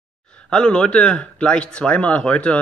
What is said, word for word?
Hallo Leute, gleich zweimal heute